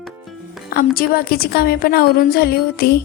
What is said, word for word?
आमची बाकीची कामे पण आवरून झाली होती.